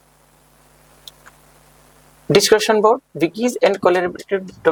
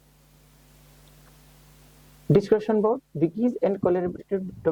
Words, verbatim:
Discussion board, wikis and collaborative